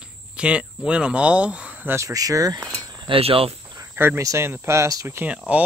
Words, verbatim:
Can't win them all, that's for sure. As y'all heard me say in the past, we can't all